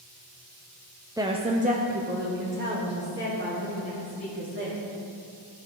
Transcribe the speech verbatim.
There are some deaf people who can tell when to stand by looking at the speaker's lip.